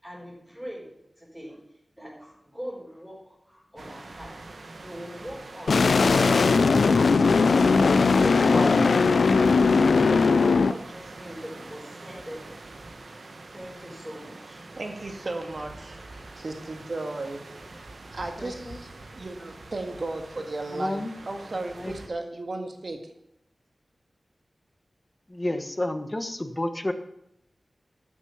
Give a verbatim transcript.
And we pray today that God will walk on our path. He will walk on our path. Thank you so much. Thank you so much, Sister Joy. I just, you know, thank God for their life. Oh, sorry, Mister, you want to speak? Yes, um, just to buttress